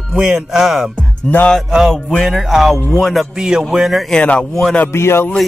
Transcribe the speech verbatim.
when I'm not a winner. I wanna be a winner and I wanna be a leader.